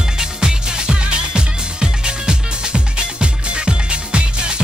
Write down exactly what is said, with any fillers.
(no speech)